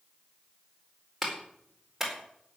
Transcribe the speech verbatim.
(no speech)